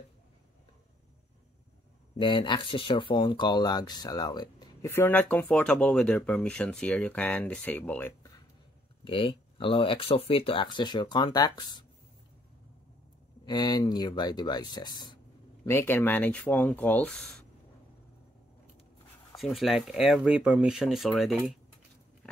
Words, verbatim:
Then access your phone call logs, allow it. If you're not comfortable with their permissions here, you can disable it. Okay, allow Exofit to access your contacts and nearby devices. Make and manage phone calls. Seems like every permission is already